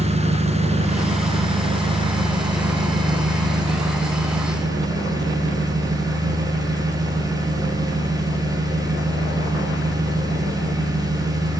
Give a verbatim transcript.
(no speech)